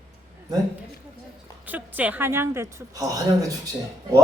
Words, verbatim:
네? 축제, 한양대 축제. 아, 한양대 축제. 와.